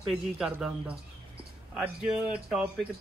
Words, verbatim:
पे जी करदा हुंदा। अज टॉपिक